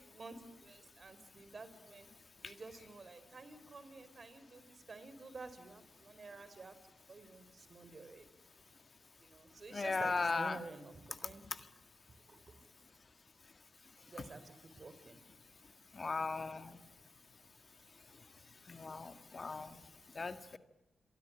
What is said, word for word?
want to rest and sleep, that is when you just feel more like, can you come here? Can you do this? Can you do that? You have to run errands, you have to, before you know it, it's Monday already. You know, so it's just like it's never Yeah. enough. But then you just have to keep working. Wow. Wow. Wow. That's